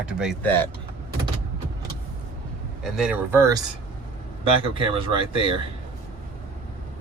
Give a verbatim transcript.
activate that. And then in reverse, backup camera's right there.